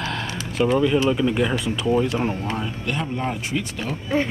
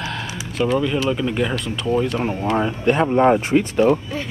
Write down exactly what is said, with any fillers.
So we're over here looking to get her some toys. I don't know why. They have a lot of treats though.